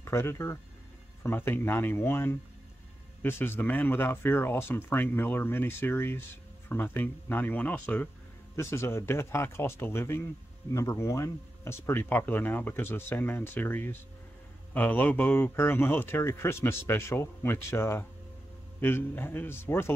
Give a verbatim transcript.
Predator from I think ninety-one. This is the Man Without Fear Awesome Frank Miller miniseries from I think ninety-one also. This is a Death High Cost of Living number one. That's pretty popular now because of the Sandman series. Uh, Lobo Paramilitary Christmas Special, which uh, is, is worth a